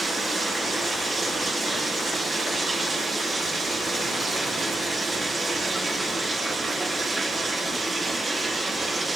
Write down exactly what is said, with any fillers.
(no speech)